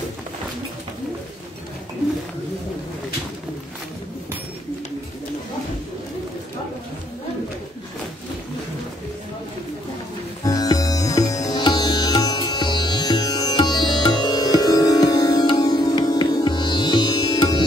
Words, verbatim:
(no speech)